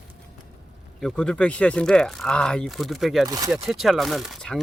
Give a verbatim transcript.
구들빼기 씨앗인데, 아, 이 구들빼기 아주 씨앗 채취하려면 장